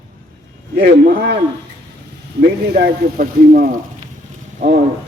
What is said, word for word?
ये महान मेदिनी राय की प्रतिमा और